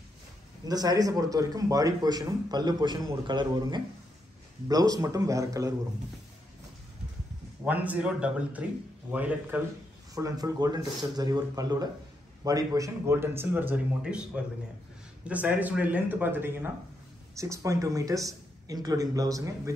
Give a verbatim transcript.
இந்த சாரீஸை பொறுத்த வரைக்கும் பாடி போர்ஷனும் பல்லு போர்ஷனும் ஒரு கலர் வருங்க. ப்ளவுஸ் மட்டும் வேறு கலர் வரும். One zero double three violet colour full and full golden Dexter zari work பல்லோட body portion golden silver zari motives வருதுங்க. இந்த சாரீஸுடைய லென்த் பார்த்துட்டிங்கன்னா six point two metres including ப்ளவுஸுங்க.